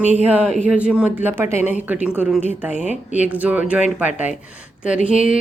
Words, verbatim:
मी ह्या ह्या जे मधला पार्ट आहे ना हे कटिंग करून घेत आहे. एक जो जॉईंट पार्ट आहे तर हे